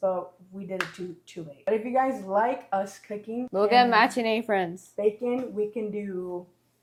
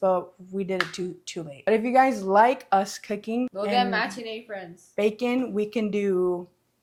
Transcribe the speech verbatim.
but we did it too too late. But if you guys like us cooking, we'll get matching aprons. Bacon, we can do